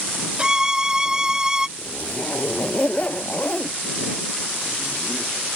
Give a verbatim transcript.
(no speech)